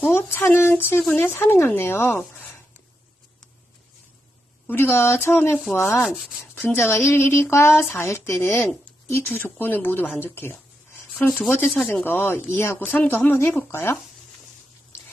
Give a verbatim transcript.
차는 칠분의 삼이 남네요. 우리가 처음에 구한 분자가 일, 일과 사일 때는 이 두 조건을 모두 만족해요. 그럼 두 번째 찾은 거 이하고 삼도 한번 해볼까요?